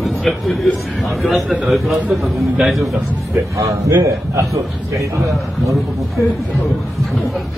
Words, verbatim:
プラスだったらプラスだったら大丈夫だっつって。ねえ、あ、そう、なるほど。